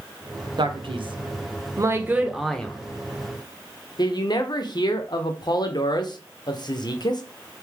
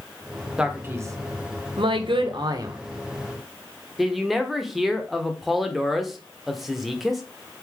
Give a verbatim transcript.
Socrates: My good Ion, did you never hear of Apollodorus of Cyzicus,